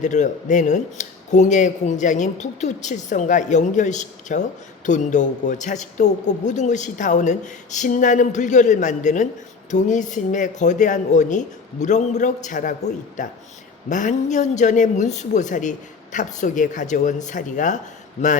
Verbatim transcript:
내는 공예 공장인 북두칠성과 연결시켜 돈도 오고 자식도 없고 모든 것이 다 오는 신나는 불교를 만드는 동이 스님의 거대한 원이 무럭무럭 자라고 있다. 만 년 전에 문수보살이 탑 속에 가져온 사리가 만